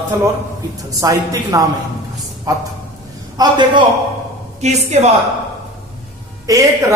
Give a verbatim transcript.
एथल और इथल, साहित्यिक नाम है इनका अथ। अब देखो कि इसके बाद एक